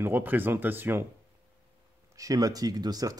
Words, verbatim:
une représentation schématique de certains